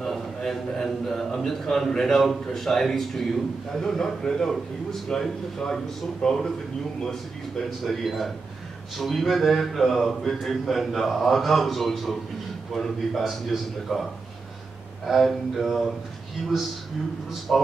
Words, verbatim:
Uh, and and uh, Amjad Khan read out uh, shairis to you. Uh, no, not read out. He was driving the car. He was so proud of the new Mercedes Benz that he had. So we were there uh, with him, and uh, Agha was also one of the passengers in the car. And uh, he was he was